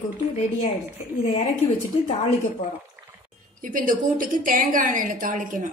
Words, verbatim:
கூட்டு ரெடி ஆயிடுச்சு. இதை இறக்கி வச்சுட்டு தாளிக்க போறோம். இப்போ இந்த கூட்டுக்கு தேங்காய் எண்ணெயில தாளிக்கணும்.